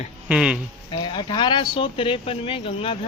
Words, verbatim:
अठारह सौ तिरपन में गंगाधर